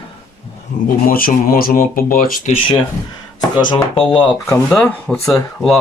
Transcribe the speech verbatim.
Бо можемо побачити ще, скажімо, по лапкам, да? Оце лапки.